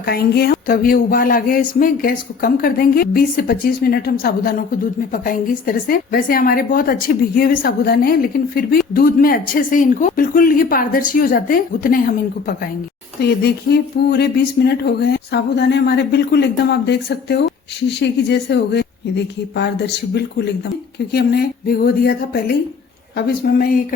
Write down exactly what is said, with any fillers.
पकाएंगे हम। तो अभी उबाल आ गया, इसमें गैस को कम कर देंगे। बीस से पच्चीस मिनट हम साबूदानों को दूध में पकाएंगे इस तरह से। वैसे हमारे बहुत अच्छे भीगे हुए साबूदाने हैं, लेकिन फिर भी दूध में अच्छे से इनको बिल्कुल ये पारदर्शी हो जाते हैं, उतने हम इनको पकाएंगे। तो ये देखिए पूरे बीस मिनट हो गए, साबूदाने हमारे बिल्कुल एकदम आप देख सकते हो शीशे की जैसे हो गए। ये देखिए पारदर्शी बिल्कुल एकदम, क्योंकि हमने भिगो दिया था पहले ही। अब इसमें मैं ये